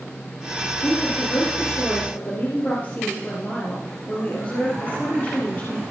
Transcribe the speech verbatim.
We had traversed the shores of the leading rock sea for a mile when we observed a sudden change in the